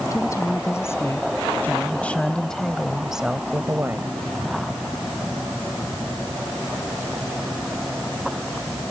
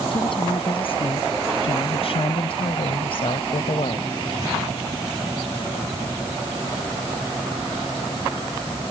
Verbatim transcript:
Can you tell me about a trip where you had fun entangling yourself with a wave?